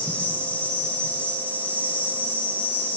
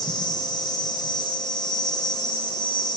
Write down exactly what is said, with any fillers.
(no speech)